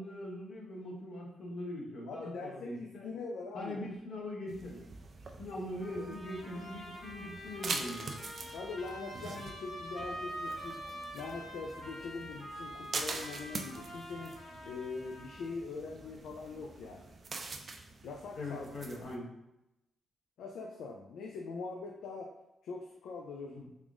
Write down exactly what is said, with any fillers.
Yazılıyor ve motivasyonları bitiyor. Abi dersleri üstünüyorlar. Hani bir sınava geçelim. Sınavları geçelim. Hadi lanetler bir şekilde herkes geçsin. Lanet dersi geçelim de bitsin, kurtaralım olanı. Kimsenin e, bir şeyi öğrenmeye falan yok yani. Yasak evet, sağlık. Evet, aynen. Yasak sağlık. Neyse bu muhabbet daha çok su kaldırır.